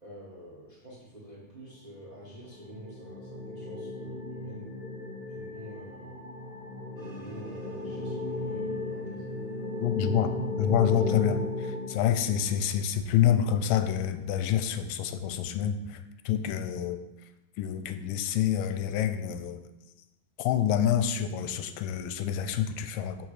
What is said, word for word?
Heu, je pense qu'il faudrait plus, heu, agir selon sa sa conscience, heu, humaine et non, heu, et non, heu, agir selon les règles, heu, imposées. Donc je vois, je vois, je vois très bien. C'est vrai que c'est c'est- c'est- c'est plus noble comme ça de- d'agir sur, sur sa conscience humaine plutôt que, que, que de laisser euh, les règles euh, prendre la main sur, euh, sur, ce que, sur les actions que tu feras, quoi.